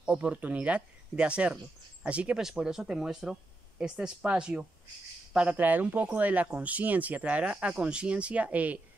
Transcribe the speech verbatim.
oportunidad de hacerlo. Así que pues por eso te muestro este espacio, para traer un poco de la conciencia, traer a, a conciencia eh,